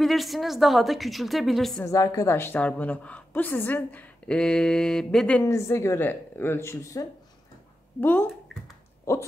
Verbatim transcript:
bilirsiniz, daha da küçültebilirsiniz arkadaşlar bunu. Bu sizin e, bedeninize göre ölçülsün. Bu